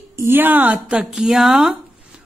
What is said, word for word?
या तकिया